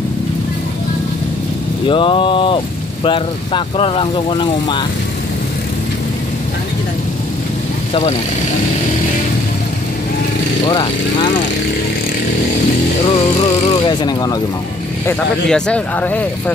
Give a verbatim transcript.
Yo bar takror langsung ke nang omah. Tane kita. Siapa nih? Ora, anu. Ru ru ru kayak seneng kono ki mau. Eh tapi biasa areke